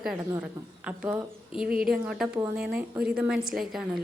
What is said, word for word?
കിടന്നുറങ്ങും. അപ്പോൾ ഈ വീഡിയോ എങ്ങോട്ടാണ് പോകുന്നതെന്ന് ഒരിത് മനസ്സിലായി കാണുമല്ലോ.